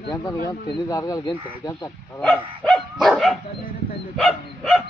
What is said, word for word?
Jangan, jangan, ini darah lagi, jangan.